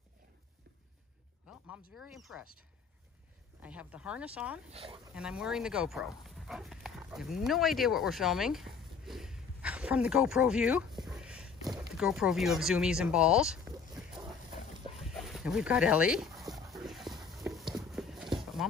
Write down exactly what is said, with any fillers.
Well, Mom's very impressed. I have the harness on and I'm wearing the GoPro. I have no idea what we're filming from the GoPro view. The GoPro view of zoomies and balls. And we've got Ellie. But Mom